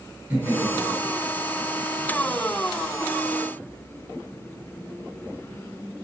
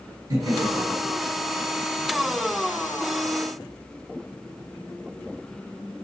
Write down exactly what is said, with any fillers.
(no speech)